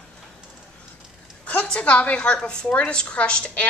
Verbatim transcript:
Cook agave heart before it is crushed and